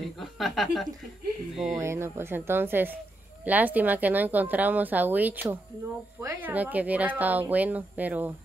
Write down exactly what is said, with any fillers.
Bueno, pues entonces, lástima que no encontramos a Huicho. No, pues, sino que hubiera estado bueno, pero